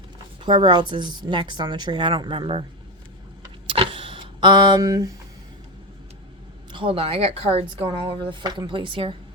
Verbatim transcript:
whoever else is next on the tree. I don't remember. Um, hold on. I got cards going all over the freaking place here.